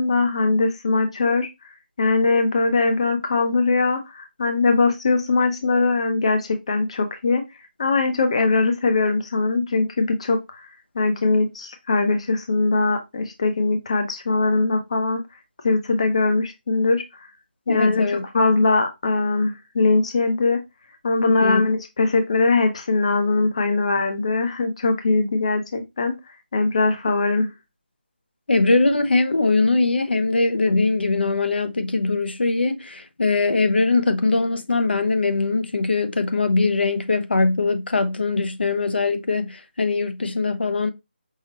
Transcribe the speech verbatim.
anda hem de smaçör. Yani, böyle, evler kaldırıyor hem de basıyor smaçları. Yani, gerçekten çok iyi ama en çok Evrar'ı seviyorum sanırım. Çünkü birçok, eee, kimlik kargaşasında, işte, kimlik tartışmalarında falan Twitter'da görmüşsündür. Evet, Yani, evet. çok fazla, emm, linç yedi ama Hı buna hı. rağmen hiç pes etmedi ve hepsinin ağzının payını verdi. Çok iyiydi gerçekten. Ebrar favorim. Ebrar'ın hem oyunu iyi hem de dediğin gibi normal hayattaki duruşu iyi. Eee, Ebrar'ın takımda olmasından ben de memnunum. Çünkü takıma bir renk ve farklılık kattığını düşünüyorum. Özellikle, hani, yurt dışında falan